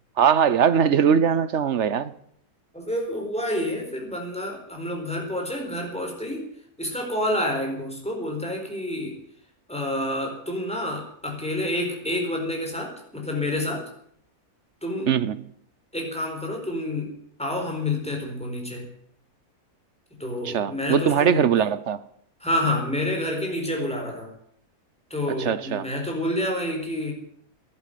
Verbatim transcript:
हाँ हाँ यार, मैं जरूर जाना चाहूंगा यार। और फिर हुआ ये, फिर बंदा, हम लोग घर पहुंचे, घर पहुंचते ही इसका कॉल आया एक दोस्त को, बोलता है कि अ, तुम ना अकेले एक एक बंदे के साथ, मतलब मेरे साथ, तुम हम्म हम्म। एक काम करो, तुम आओ, हम मिलते हैं तुमको नीचे। अच्छा, तो मैंने वो तो उसको, तुम्हारे घर बुला रहा था? हाँ हाँ, मेरे घर के नीचे बुला रहा था। तो अच्छा अच्छा। मैं तो बोल दिया भाई कि